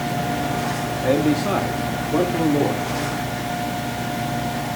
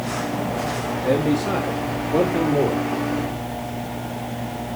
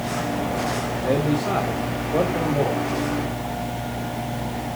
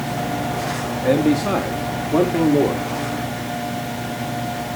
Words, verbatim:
And besides, what for more?